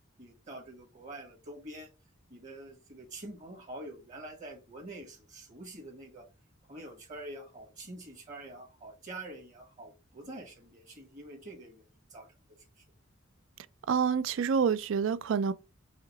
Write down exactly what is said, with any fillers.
你到这个国外了，周边你的这个亲朋好友，原来在国内所熟悉的那个朋友圈也好，亲戚圈也好，家人也好，不在身边，是因为这个原因造成的，是不是？嗯，其实我觉得可能